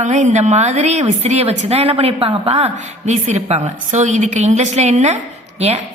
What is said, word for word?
இந்த மாதிரி விசிறியை வச்சுதான் என்ன பண்ணிருப்பாங்கப்பா வீசிருப்பாங்க. சோ இதுக்கு இங்கிலீஷ்ல என்ன? a